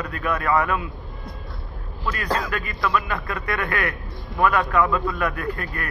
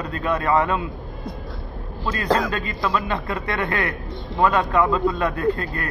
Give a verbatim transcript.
परवरदिगार आलम पूरी जिंदगी तमन्ना करते रहे मौला काबतुल्लाह देखेंगे।